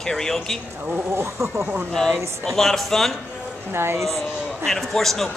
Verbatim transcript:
karaoke. Oh, nice. Uh, a lot of fun. Nice. Uh, and of course, no